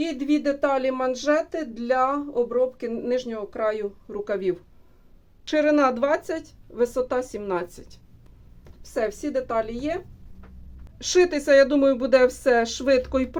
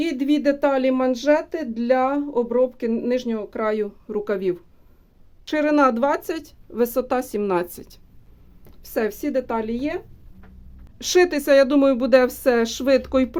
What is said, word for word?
І дві деталі манжети для обробки нижнього краю рукавів. Ширина двадцять, висота сімнадцять. Все, всі деталі є. Шитися, я думаю, буде все швидко і просто.